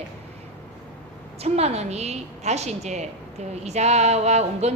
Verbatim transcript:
천만 원이 다시 이제 그 이자와 원금